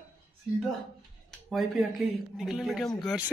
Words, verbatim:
सीधा वहीं पे आके निकलने लगे हम घर से।